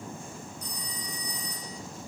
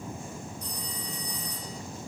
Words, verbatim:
(no speech)